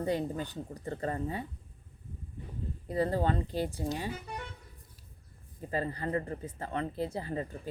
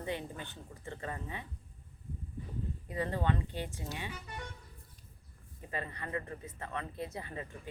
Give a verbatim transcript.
வந்து இன்டிமேஷன் கொடுத்துருக்குறாங்க. இது வந்து ஒன் கேஜிங்க. இப்போ பாருங்கள், ஹண்ட்ரட் ருபீஸ் தான். One KG hundred rupees.